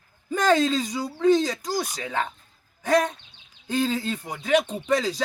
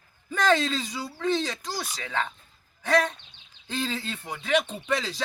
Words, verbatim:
Mais ils oublient tout cela. Hein? Il, il faudrait couper les gens.